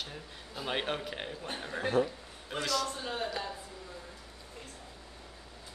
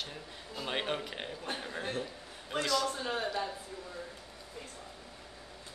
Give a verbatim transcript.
I'm like, okay, whatever. But was, you also know that that's your baseline.